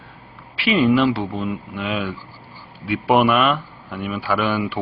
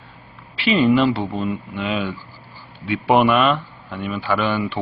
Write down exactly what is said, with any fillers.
핀 있는 부분을 니퍼나 아니면 다른 도